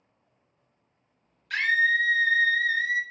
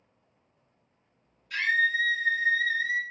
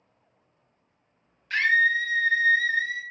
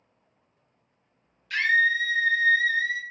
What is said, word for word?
(no speech)